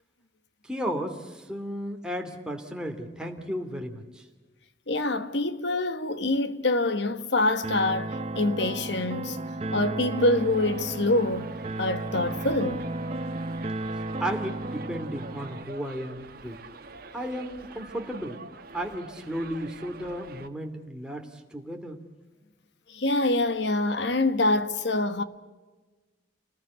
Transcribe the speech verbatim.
Chaos um, adds personality. Thank you very much. Yeah, people who eat, uh, you know, fast are impatient, or people who eat slow are thoughtful. I eat depending on who I am with. I am comfortable. I eat slowly so the moment lasts together. Yeah, yeah, yeah, and that's uh,